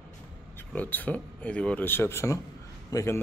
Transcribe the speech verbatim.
చూడవచ్చు, ఇది రిసెప్షన్. మీకు